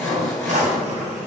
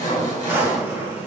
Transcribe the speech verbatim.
(no speech)